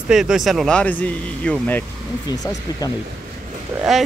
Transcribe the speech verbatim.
Ter dois celulares e, e o Mac. Enfim, só explicando aí. É